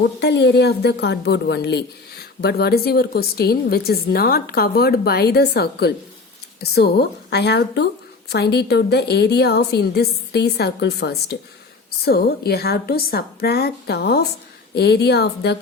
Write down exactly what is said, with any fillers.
total area of the cardboard only. But what is your question? Which is not covered by the circle. So I have to find it out the area of in this three circle first. So you have to subtract of area of the